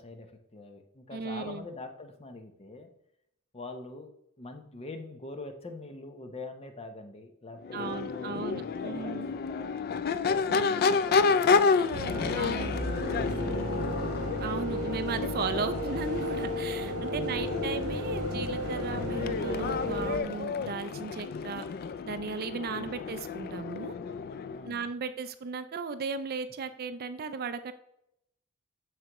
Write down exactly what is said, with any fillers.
Side ఎఫెక్ట్‌లు అవి. ఇంకా హ్మ్. చాలామంది డాక్టర్స్‌ని అడిగితే, వాళ్ళు మంచి వేడి గోరువెచ్చని నీళ్ళు ఉదయాన్నే తాగండి. లేకపోతే అవును. అవును. అవును. అవును. మేమది ఫాలో అవుతున్నాం గూడా. అంటే నైట్ టైమే జీలకర్ర, మెంతులు, వాము, దాల్చిన చెక్క, ధనియాలు ఇవి నానబెట్టేసుకుంటాము. నానబెట్టేసుకున్నాక ఉదయం లేచాకేంటంటే అది వడగట్